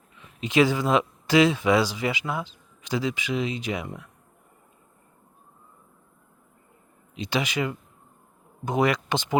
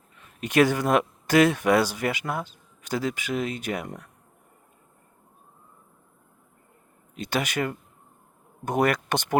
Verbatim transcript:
I kiedy Ty wezwiesz nas, wtedy przyjdziemy. I to się było jak pospolite.